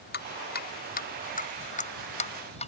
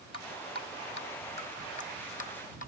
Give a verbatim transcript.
(no speech)